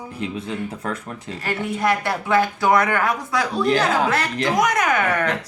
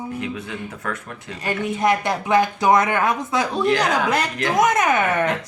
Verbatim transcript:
He was in the first one too. And he had that black daughter. I was like, oh, he yeah, had a black yeah. daughter.